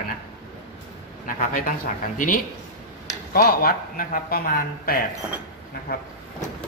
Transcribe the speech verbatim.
นะนะครับให้ตั้งฉากกันทีนี้ก็วัดนะครับประมาณแปดนะครับ